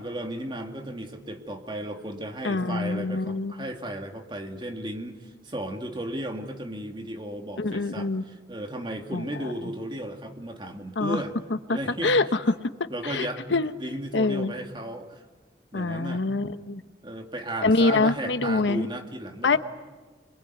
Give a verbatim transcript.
กรณีที่มามันก็จะมีสเต็ปต่อไปเราควรจะให้ไฟล์อะไรไปครับให้ไฟล์อะไรเข้าไปอย่างเช่นลิงก์สอนทูทอเรียลมันก็จะมีวิดีโอบอกเสร็จสับเออทำไมคุณไม่ดูทูทอเรียลล่ะครับคุณมาถามผมเพื่อเราก็ยัดลิงก์ทูทอเรียลไปให้เขาอย่างนั้นนะเออไปอ่านซะแล้วแหกตาดูนะทีหลังไม่